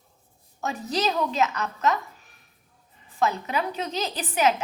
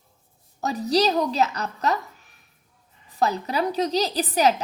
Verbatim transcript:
और ये हो गया आपका फल्क्रम, क्योंकि इससे